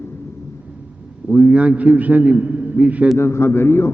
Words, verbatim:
Uyuyan kimsenin bir şeyden haberi yok.